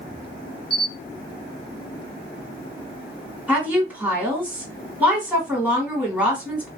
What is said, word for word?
Have you piles? Why suffer longer when Rossman's